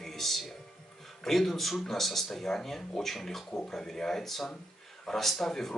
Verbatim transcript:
весе. Прединсультное состояние очень легко проверяется, расставив